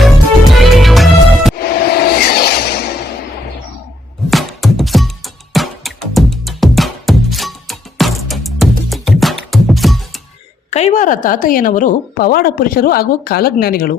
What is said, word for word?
ಕೈವಾರ ತಾತಯ್ಯನವರು ಪವಾಡ ಪುರುಷರು ಹಾಗೂ ಕಾಲಜ್ಞಾನಿಗಳು.